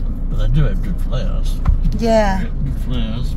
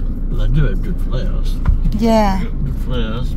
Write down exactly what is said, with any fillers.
They do have good flowers. Yeah. Good flowers.